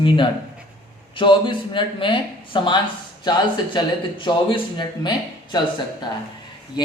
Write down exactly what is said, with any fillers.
Minute, चौबीस minute में समान चाल से चले तो चौबीस मिनट में चल सकता है।